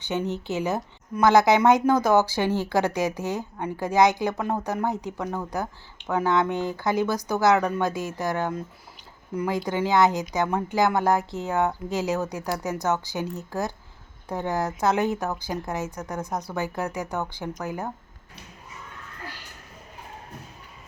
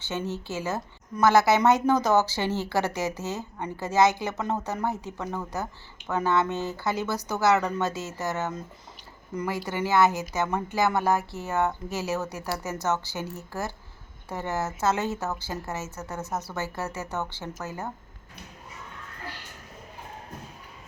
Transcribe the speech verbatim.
ऑक्शनही केलं. मला काय माहीत नव्हतं ऑक्शनही करतात हे, आणि कधी ऐकलं पण नव्हतं आणि माहिती पण नव्हतं. पण आम्ही खाली बसतो गार्डनमध्ये, तर मैत्रिणी आहेत त्या म्हटल्या मला की गेले होते तर त्यांचं ऑक्शनही कर. तर चालू इथं ऑक्शन करायचं. तर सासूबाई करतात ऑक्शन पहिलं.